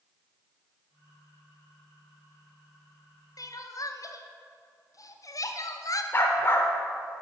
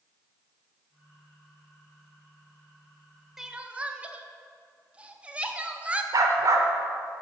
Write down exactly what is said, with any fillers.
They don't love me. They don't love me.